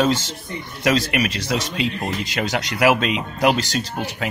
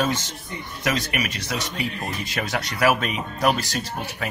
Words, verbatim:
those those images, those people you chose, actually they'll be they'll be suitable to paint